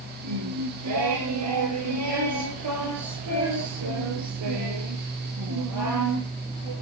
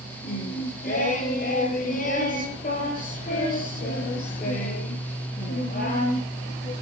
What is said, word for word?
And they of the earth prosperous day, and the one